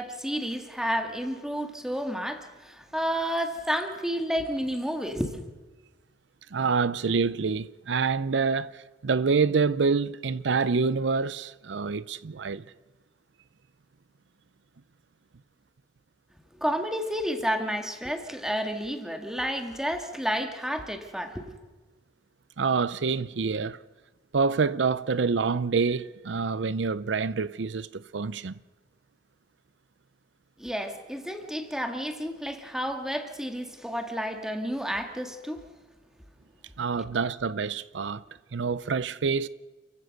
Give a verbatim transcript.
series have improved so much. Uh, some feel like mini movies. Uh, absolutely, and uh, the way they build entire universe, uh, it's wild. Comedy series are my stress uh, reliever, like just light-hearted fun. Uh, same here. Perfect after a long day uh, when your brain refuses to function. Yes, isn't it amazing like how web series spotlight uh, new actors too? Uh, that's the best part. You know, fresh face